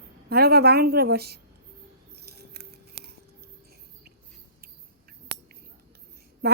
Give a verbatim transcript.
ভালো করে বাগান করে বস।